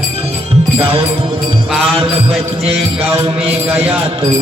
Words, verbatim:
गौ बाल बच्चे गौ में गया तो